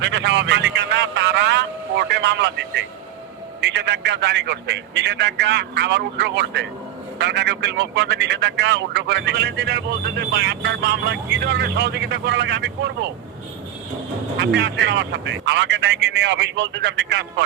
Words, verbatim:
যেটা স্বাভাবিক। মালিকানা তারা কোর্টে মামলা দিচ্ছে, নিষেধাজ্ঞা জারি করছে, নিষেধাজ্ঞা আবার উড্র করছে, সরকারি উকিল মুখ করতে নিষেধাজ্ঞা উড্র করে দিচ্ছে। ইঞ্জিনিয়ার বলছে যে ভাই আপনার মামলা কি ধরনের সহযোগিতা করা লাগে আমি করবো, আপনি আসেন আমার সাথে। আমাকে ডাইকে নিয়ে অফিস বলতে যে আপনি কাজ করেন।